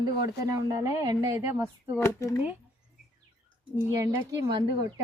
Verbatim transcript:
మందు కొడుతూనే ఉండాలి. ఎండ అయితే మస్తు కొడుతుంది. ఈ ఎండకి మందు కొట్ట